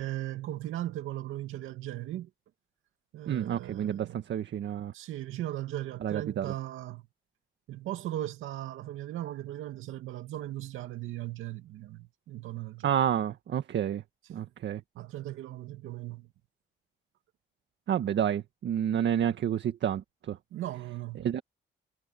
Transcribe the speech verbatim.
è confinante con la provincia di Algeri. Mm, ah, ok, quindi Eh, abbastanza vicino Sì, vicino ad Algeri, a alla capitale. trenta. Il posto dove sta la famiglia di mia moglie praticamente sarebbe la zona industriale di Algeri, praticamente, intorno ad Algeri. Ah, ok, Sì, ok. a trenta chilometri più o meno. Vabbè, dai, non è neanche così tanto. No, no, no. Ed